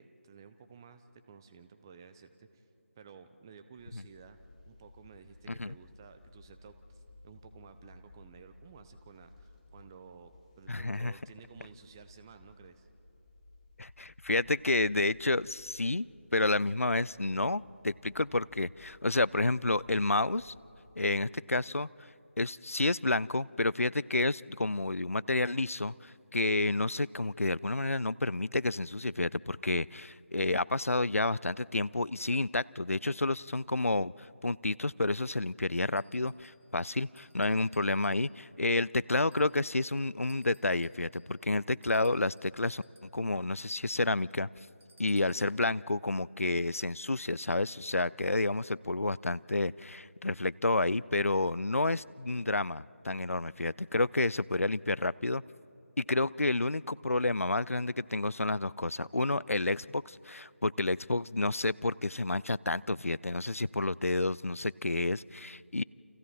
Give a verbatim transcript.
tener un poco más de conocimiento, podría decirte, pero me dio Ujú, curiosidad. Un poco me dijiste que te ujú. gusta, que tu setup es un poco más blanco con negro. ¿Cómo haces con la, cuando de pronto tiene como a ensuciarse más, ¿no crees? Fíjate que de hecho sí, pero a la misma vez no. Te explico el porqué. O sea, por ejemplo, el mouse, eh, en este caso, es, sí es blanco, pero fíjate que es como de un material liso que no sé, como que de alguna manera no permite que se ensucie, fíjate, porque eh, ha pasado ya bastante tiempo y sigue intacto. De hecho, solo son como puntitos, pero eso se limpiaría rápido, fácil, no hay ningún problema ahí. Eh, el teclado creo que sí es un, un detalle, fíjate, porque en el teclado las teclas son como, no sé si es cerámica, y al ser blanco como que se ensucia, ¿sabes? O sea, queda, digamos, el polvo bastante reflectado ahí, pero no es un drama tan enorme, fíjate. Creo que se podría limpiar rápido. Y creo que el único problema más grande que tengo son las dos cosas. Uno, el Xbox, porque el Xbox no sé por qué se mancha tanto, fíjate. No sé si es por los dedos, no sé qué es.